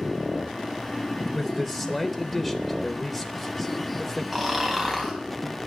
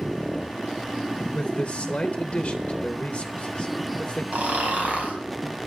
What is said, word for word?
with this slight addition to the resources.